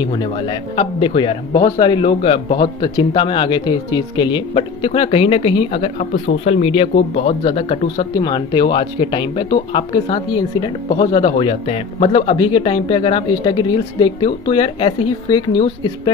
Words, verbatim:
होने वाला है। अब देखो यार, बहुत सारे लोग बहुत चिंता में आ गए थे इस चीज के लिए, बट देखो ना, कहीं ना कहीं अगर आप सोशल मीडिया को बहुत ज्यादा कटु सत्य मानते हो आज के टाइम पे, तो आपके साथ ये इंसिडेंट बहुत ज्यादा हो जाते हैं। मतलब अभी के टाइम पे अगर आप इंस्टा की रील्स देखते हो तो यार ऐसे ही फेक न्यूज स्प्रेड